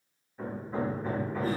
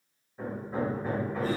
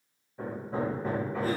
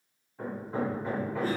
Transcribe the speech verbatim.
(no speech)